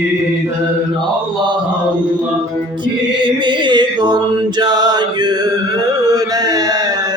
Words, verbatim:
Allah Allah kimi gonca gül